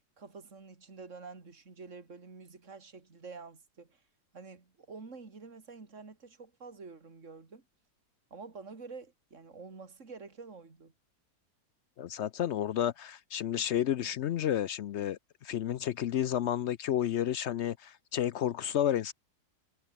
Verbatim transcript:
kafasının içinde dönen düşünceleri böyle müzikal şekilde yansıtıyor. Hani onunla ilgili mesela internette çok fazla yorum gördüm. Ama bana göre yani olması gereken oydu. Ya zaten orada şimdi şeyi düşününce, şimdi filmin çekildiği zamandaki o yarış, hani şey korkusu da var